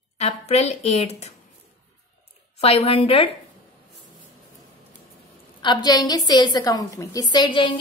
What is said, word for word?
अप्रैल eighth five hundred. अब जाएंगे sales account में, किस साइड जाएंगे,